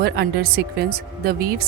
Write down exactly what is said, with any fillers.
Under sequence, the weave